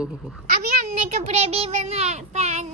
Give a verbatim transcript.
अभी हमने कपड़े भी बना पहन